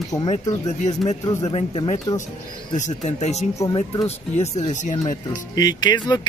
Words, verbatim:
cinco metros, de diez metros, de veinte metros, de setenta y cinco metros y este de cien metros. ¿Y qué es lo que